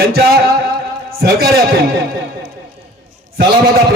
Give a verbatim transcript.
त्यांच्या सहकार्यातून सालाबाद